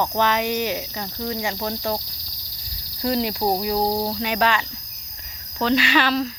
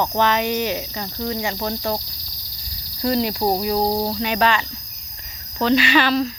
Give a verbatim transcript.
ออกไว้กลางคืนยันพ้นตกคืนนี่ผูกอยู่ในบ้านพ้นน้